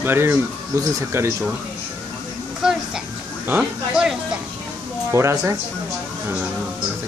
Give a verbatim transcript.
마리는 무슨 색깔이 좋아? 보라색. 어? 보라색. 보라색? 아, 보라색.